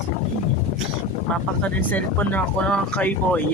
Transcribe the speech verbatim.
Papanta din cellphone na ako ng kay boy.